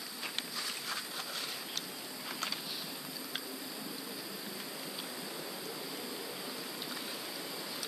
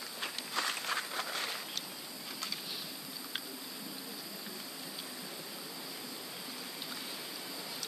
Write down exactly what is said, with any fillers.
(no speech)